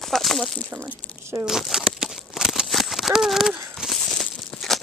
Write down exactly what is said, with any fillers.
but a weapon trimmer. So, uh,